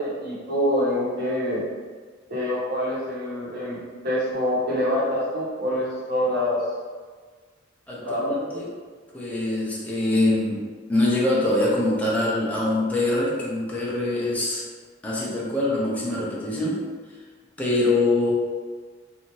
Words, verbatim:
y todo de un pie, eh, o cuál es el, el peso que levantas tú, cuáles son las, la, Actualmente, pues eh, no he llegado todavía como tal al- a un P R, que un P R es así tal cual, la máxima repetición, pero